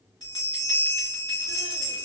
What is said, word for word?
(no speech)